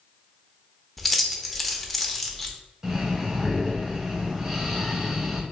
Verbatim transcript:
(no speech)